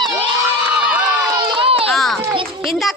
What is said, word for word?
ఇందాక